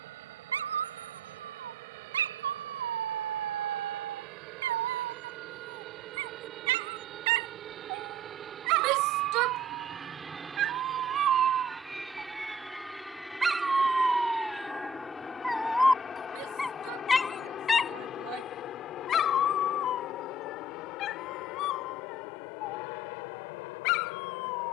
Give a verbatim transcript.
(no speech)